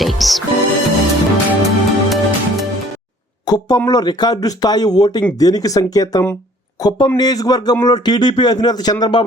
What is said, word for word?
updates. కుప్పంలో record స్థాయి voting దేనికి సంకేతం? కుప్పం నియోజకవర్గంలో టీడీపీ అధినేత చంద్రబాబు